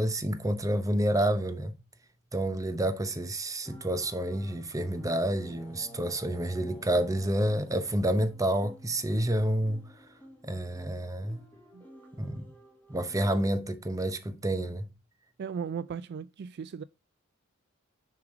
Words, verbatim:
se encontra vulnerável, né? Então, lidar com essas situações de enfermidade, situações mais delicadas, é, é fundamental que seja um, é, um- uma ferramenta que o médico tenha, né? É uma, uma parte muito difícil da